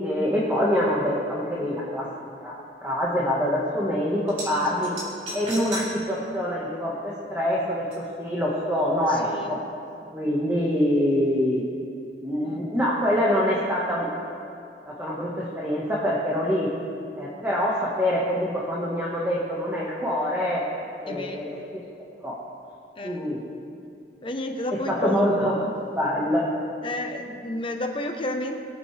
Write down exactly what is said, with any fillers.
E, e poi mi hanno detto anche lì la classica frase, vado dal suo medico, parli, è in una situazione di forte stress, ho detto sì, lo so, no esco. Quindi mm, no, quella non è stata, un- è stata una brutta esperienza perché ero lì. Eh, però sapere comunque quando mi hanno detto non è il cuore, E beh, eh, sì, ecco, eh. mm, E niente, è dopo stato io, molto bello. eh, mm, dopo io chiaramente